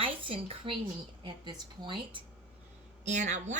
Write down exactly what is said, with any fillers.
nice and creamy at this point. And I want